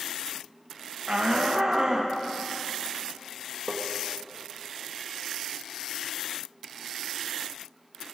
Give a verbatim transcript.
(no speech)